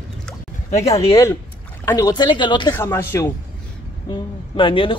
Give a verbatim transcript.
רגע, אריאל, אני רוצה לגלות לך משהו. מעניין איך